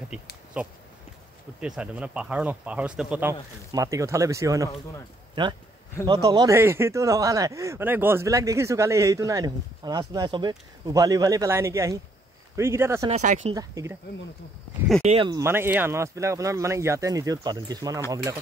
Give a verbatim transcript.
খেতি চব গোটেই চাইডে মানে পাহাৰ ন পাহাৰৰ ষ্টেপত মাটি কঁঠালে বেছি হয় ন তলত হেৰিটো নমা নাই মানে গছবিলাক দেখিছোঁ কালি হেৰিটো নাই দেখোন আনাজটো নাই চবেই উভালি উভালি পেলাই নেকি আহি এইকেইটাত আছে নাই চাইকচোন যা এইকেইটা এই মানে এই আনাজবিলাক আপোনাৰ মানে ইয়াতে নিজে উৎপাদন কিছুমান আমাৰবিলাকত